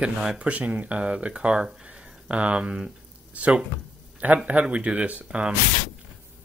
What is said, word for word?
getting high, pushing uh, the car. Um, so how, how do we do this? Um,